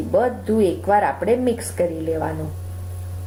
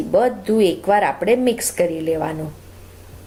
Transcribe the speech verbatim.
બધું એકવાર આપણે મિક્સ કરી લેવાનું.